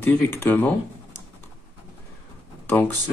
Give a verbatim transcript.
directement. Donc, ce